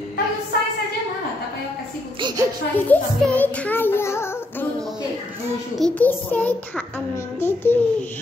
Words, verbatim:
Tayo size saja lah, tak payah kasih buku. Try Did he say tayo? Okay, Did he say tayo? I mean, did he?